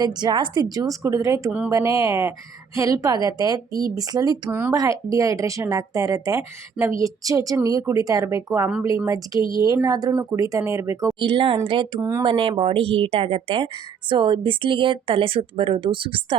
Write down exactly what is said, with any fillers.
ಜಾಸ್ತಿ ಜ್ಯೂಸ್ ಕುಡಿದ್ರೆ ತುಂಬಾ ಹೆಲ್ಪ್ ಆಗುತ್ತೆ. ಈ ಬಿಸಿಲಲ್ಲಿ ತುಂಬ ಡಿಹೈಡ್ರೇಷನ್ ಆಗ್ತಾ ಇರುತ್ತೆ. ನಾವು ಹೆಚ್ಚು ಹೆಚ್ಚು ನೀರು ಕುಡಿತಾ ಇರಬೇಕು. ಅಂಬಲಿ ಮಜ್ಜಿಗೆ ಏನಾದ್ರೂ ಕುಡಿತಾನೆ ಇರಬೇಕು. ಇಲ್ಲ ಅಂದರೆ ತುಂಬಾ ಬಾಡಿ ಹೀಟ್ ಆಗುತ್ತೆ. ಸೊ ಬಿಸಿಲಿಗೆ ತಲೆ ಸುತ್ತು ಬರೋದು, ಸುಸ್ತು